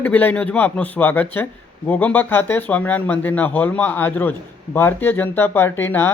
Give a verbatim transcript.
બીલાઈ ન્યૂઝમાં આપનું સ્વાગત છે। ઘોઘંબા ખાતે સ્વામિનારાયણ મંદિરના હોલમાં આજરોજ ભારતીય જનતા પાર્ટીના